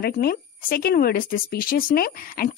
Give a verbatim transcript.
Generic name. Second word is the species name, and